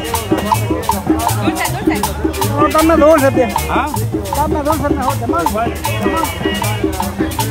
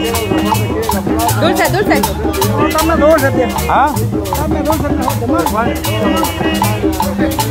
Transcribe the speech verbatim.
Dulce, dulce. Dame dulce, tío. ¿Ah? Dame dulce mejor, te mando.